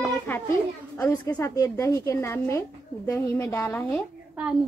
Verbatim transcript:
नहीं खाती। और उसके साथ ये दही के नाम में दही में डाला है पानी।